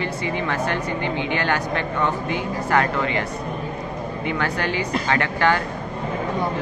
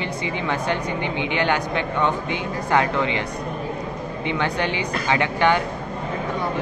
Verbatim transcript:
We will see the muscles in the medial aspect of the sartorius. The muscle is adductor